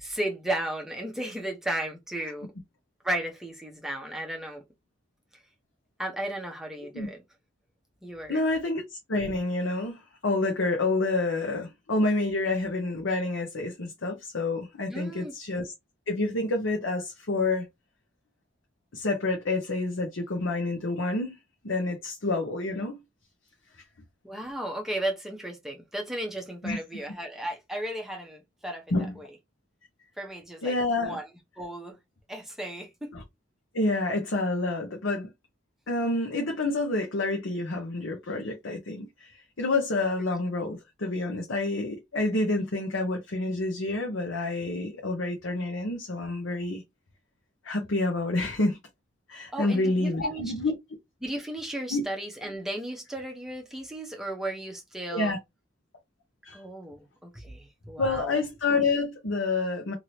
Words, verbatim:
sit down and take the time to write a thesis down. I don't know. I, I don't know how do you do it. You were No, I think it's training, you know. All the cur- all the all my major I have been writing essays and stuff, so I think mm, it's just if you think of it as four separate essays that you combine into one, then it's doable, you know? wow. Okay, that's interesting. That's an interesting point of view. I had I, I really hadn't thought of it that way. For me, it's just like Yeah, one whole essay. yeah, it's a lot, but um, it depends on the clarity you have in your project. I think it was a long road, to be honest. I I didn't think I would finish this year, but I already turned it in, so I'm very happy about it. Oh, I'm and did you relieved. finish? Did you finish your studies and then you started your thesis, or were you Yeah. still? Oh, okay. Well, I Wow. started the